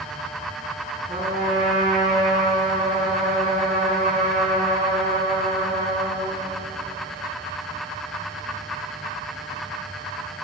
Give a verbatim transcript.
(no speech)